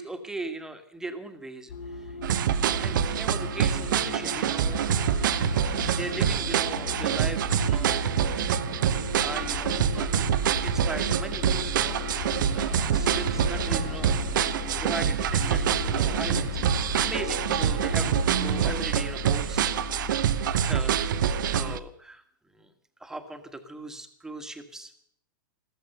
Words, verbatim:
okay, you know, in their own ways. And talking about the case of Malaysia, you know, they're living, you know, their lives are, you know, inspired so many ways. Consider this country, you know, divided into different uh, islands. Amazing. So they have, you know, every day, you know, boats, uh, you know, mm, hop onto the cruise cruise ships,